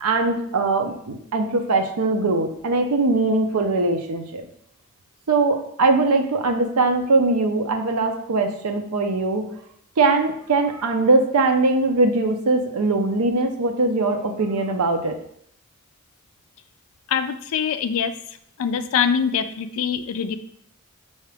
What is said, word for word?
and uh, and professional growth, and I think meaningful relationship. So I would like to understand from you. I have a last question for you. Can can understanding reduces loneliness? What is your opinion about it? I would say yes, understanding definitely